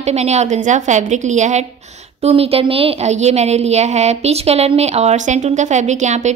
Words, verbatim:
पे मैंने organza fabric लिया है टू मीटर में, ये मैंने लिया है पीच कलर में और सेंटून का फैब्रिक यहाँ पे